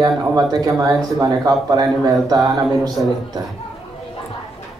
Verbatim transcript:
Oma tekemä ensimmäinen kappale nimeltä Aina minussa selittää.